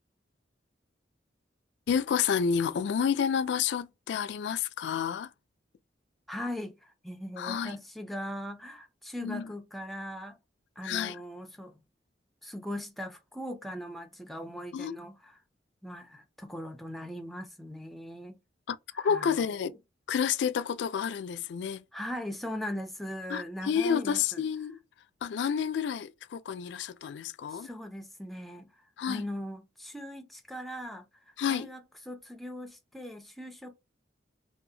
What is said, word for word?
ゆうこさんには思い出の場所ってありますか？はい、えーはい。私が中うん、学から、あはい。のそう、過ごした福岡の街が思い出の、まあ、ところとなりますね。あ、福岡はい。で暮らしていたことがあるんですね。はい、そうなんです。あ、ええ長いです。私、あ、何年ぐらい福岡にいらっしゃったんですか？そうですね。はい。あの、中いちから大はい。学卒業して就職